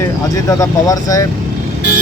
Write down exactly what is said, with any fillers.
Ajitdada Pawar Saheb